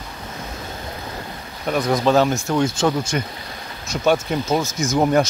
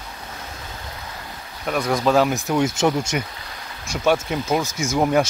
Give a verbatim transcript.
Teraz rozbadamy z tyłu i z przodu, czy przypadkiem polski złomiarz